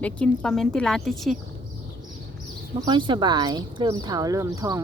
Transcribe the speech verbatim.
ไปกินปลาเมนติลาติชิบ่ค่อยสบายเริ่มเฒ่าเริ่มท้อง